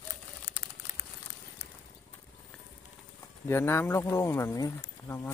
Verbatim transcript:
เดี๋ยวน้ำโล่งๆแบบนี้เรามา